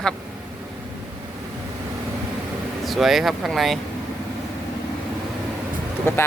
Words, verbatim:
ครับสวยครับข้างในตุ๊กตา